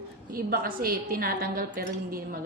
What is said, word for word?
Iba kasi tinatanggal pero hindi mag